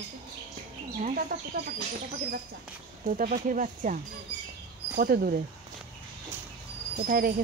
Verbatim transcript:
হ্যাঁ তোতা পাখির বাচ্চা কত দূরে কোথায় রেখে